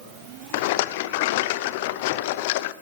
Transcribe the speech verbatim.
(no speech)